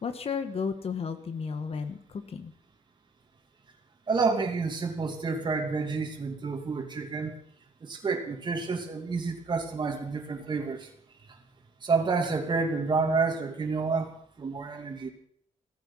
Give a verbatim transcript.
What's your go-to healthy meal when cooking? I love making simple stir-fried veggies with tofu or chicken. It's quick, nutritious, and easy to customize with different flavors. Sometimes I pair it with brown rice or quinoa for more energy.